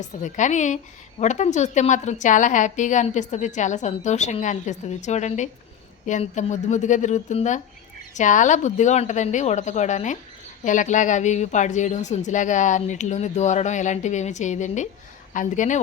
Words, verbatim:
అనిపిస్తుంది. కానీ ఉడతను చూస్తే మాత్రం చాలా హ్యాపీగా అనిపిస్తుంది, చాలా సంతోషంగా అనిపిస్తుంది. చూడండి ఎంత ముద్దు ముద్దుగా తిరుగుతుందో. చాలా బుద్ధిగా ఉంటుందండి ఉడత కూడానే. ఎలకలాగా అవి ఇవి పాడు చేయడం, సుంచులాగా అన్నిటిలోని దూరడం ఇలాంటివి ఏమీ చేయదండి. అందుకనే